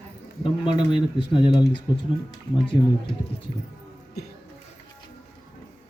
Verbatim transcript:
బ్రహ్మాండమైన కృష్ణా జలాలు తీసుకొచ్చినాం, మంచిగా ఇచ్చినాం.